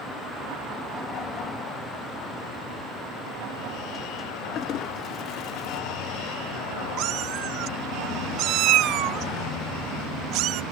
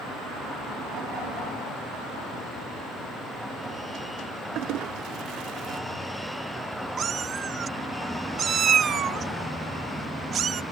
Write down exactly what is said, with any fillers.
(no speech)